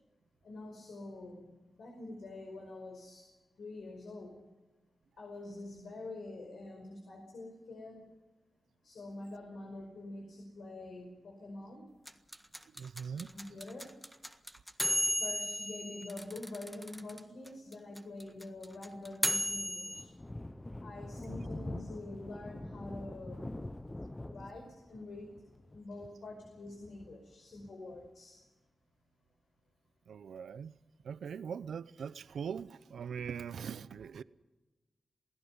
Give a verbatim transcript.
And also, back in the day when I was three years old, I was this very um, introspective kid. So my godmother put me to play Pokemon on the Mm-hmm. computer. First, she gave me the blue version in Portuguese, then I played the red version in English. I simultaneously learned how to write and read in both Portuguese and English, simple words. All right. Okay. Well, that that's cool. I mean,